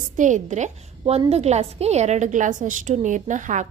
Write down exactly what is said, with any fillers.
ಅಷ್ಟೇ ಇದ್ದರೆ ಒಂದು ಗ್ಲಾಸ್ಗೆ ಎರಡು ಗ್ಲಾಸ್ ಅಷ್ಟು ನೀರನ್ನ ಹಾಕಿ